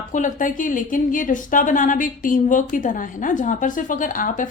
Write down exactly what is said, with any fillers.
आपको लगता है कि लेकिन ये रिश्ता बनाना भी एक टीम वर्क की तरह है ना, जहां पर सिर्फ अगर आप